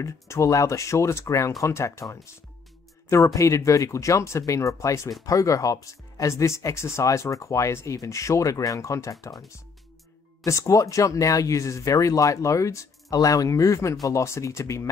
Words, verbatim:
to allow the shortest ground contact times. The repeated vertical jumps have been replaced with pogo hops, as this exercise requires even shorter ground contact times. The squat jump now uses very light loads, allowing movement velocity to be